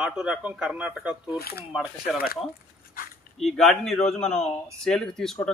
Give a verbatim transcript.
నాటు రకం కర్ణాటక తూర్పు మడకశిర రకం. ఈ గాడిని ఈరోజు మనం సేల్కి తీసుకోవడం